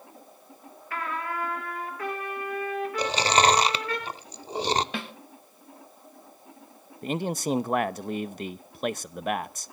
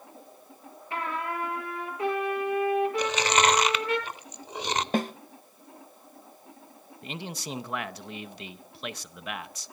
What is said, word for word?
The Indians seemed glad to leave the place of the bats.